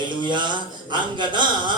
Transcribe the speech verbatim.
அங்கதான்